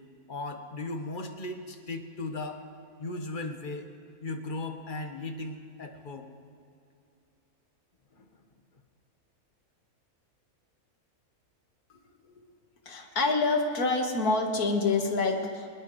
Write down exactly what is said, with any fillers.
or do you mostly stick to the usual way you grow up and eating at home? I love try small changes like